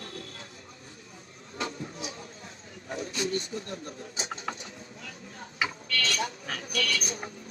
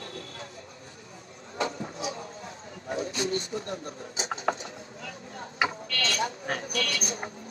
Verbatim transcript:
Biscuit দাম দরকার।